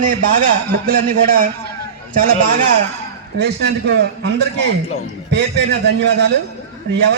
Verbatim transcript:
బాగా ముగ్గులన్నీ కూడా చాలా బాగా వేసినందుకు అందరికీ పేరు పేరున ధన్యవాదాలు.